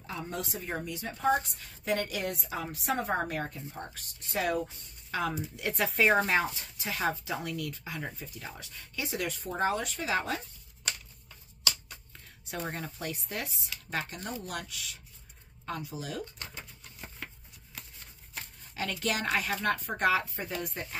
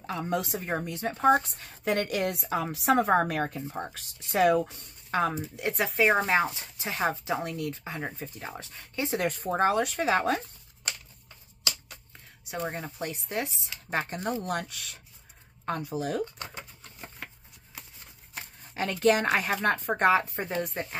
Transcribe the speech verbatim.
um, most of your amusement parks than it is um, some of our American parks. So um, it's a fair amount to have to only need one hundred fifty dollars. Okay, so there's four dollars for that one. So we're going to place this back in the lunch envelope. And again, I have not forgot, for those that